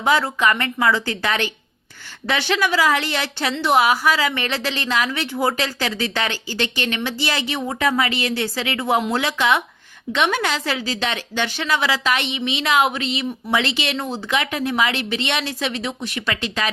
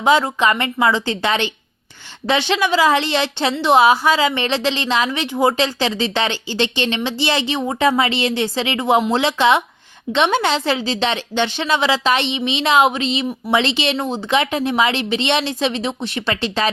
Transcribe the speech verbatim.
ಹಲವಾರು ಕಾಮೆಂಟ್ ಮಾಡುತ್ತಿದ್ದಾರೆ. ದರ್ಶನ್ ಅವರ ಅಳಿಯ ಚಂದು ಆಹಾರ ಮೇಳದಲ್ಲಿ ನಾನ್ ವೆಜ್ ಹೋಟೆಲ್ ತೆರೆದಿದ್ದಾರೆ. ಇದಕ್ಕೆ ನೆಮ್ಮದಿಯಾಗಿ ಊಟ ಮಾಡಿ ಎಂದು ಹೆಸರಿಡುವ ಮೂಲಕ ಗಮನ ಸೆಳೆದಿದ್ದಾರೆ. ದರ್ಶನ್ ಅವರ ತಾಯಿ ಮೀನಾ ಅವರು ಈ ಮಳಿಗೆಯನ್ನು ಉದ್ಘಾಟನೆ ಮಾಡಿ ಬಿರಿಯಾನಿ ಸವಿದು ಖುಷಿಪಟ್ಟಿದ್ದಾರೆ.